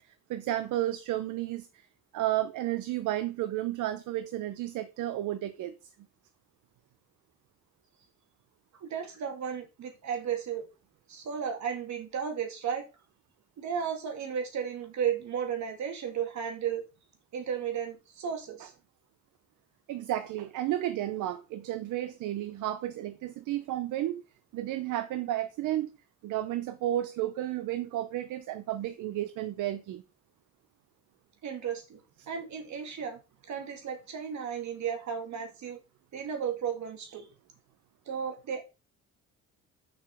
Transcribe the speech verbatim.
For example, Germany's um, energy wind program transformed its energy sector over decades. That's the one with aggressive solar and wind targets, right? They also invested in grid modernization to handle intermittent sources. Exactly. And look at Denmark. It generates nearly half its electricity from wind. That didn't happen by accident. Government supports, local wind cooperatives, and public engagement were key. Interesting. And in Asia, countries like China and India have massive renewable programs too. So they